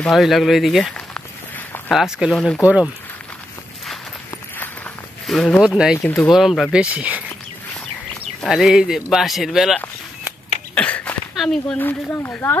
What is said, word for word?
ভালোই লাগলো এদিকে। আর আজকাল অনেক গরম, রোদ নাই কিন্তু গরমটা বেশি। আর এই যে বাঁশের বেড়া, আমি